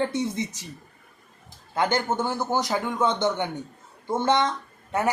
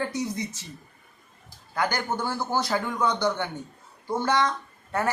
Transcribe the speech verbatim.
Tips দিচ্ছি, তাদের প্রথমে কিন্তু কোনো শিডিউল করার দরকার নেই। তোমরা